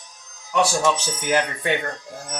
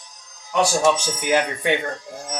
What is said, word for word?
Also helps if you have your favorite uh,